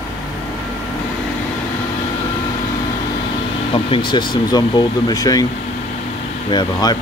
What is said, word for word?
Pumping systems on board the machine. We have a high